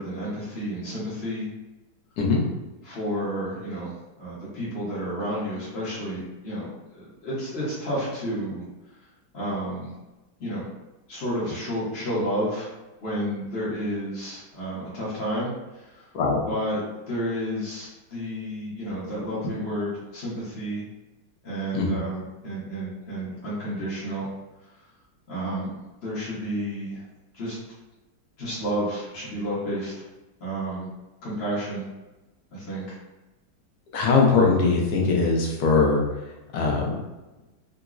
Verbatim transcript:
and empathy and sympathy for, you know, uh, the people that are around you, especially, you know, it's it's tough to, um, you know, sort of show show love when there is um, a tough time, Right. but there is the, you know, that lovely word sympathy and Mhm. um, and, and and unconditional. Um, there should be just just love. Should be love based. Um, compassion, I think. How important do you think it is for, um